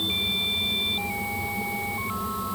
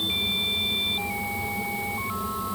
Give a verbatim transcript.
(no speech)